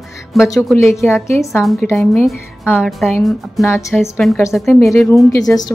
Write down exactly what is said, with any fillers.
बच्चों को लेके आके शाम के टाइम में टाइम अपना अच्छा स्पेंड कर सकते हैं। मेरे रूम के जस्ट